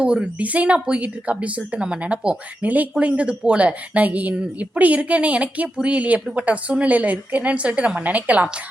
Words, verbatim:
ஒரு டிசைனா போய்கிட்டு இருக்கு அப்படின்னு சொல்லிட்டு நம்ம நினைப்போம். நிலை குலைந்தது போல நான் எப்படி இருக்கேன்னு எனக்கே புரியலையே, எப்படிப்பட்ட சூழ்நிலையில இருக்கேன்னு சொல்லிட்டு நம்ம நினைக்கலாம்.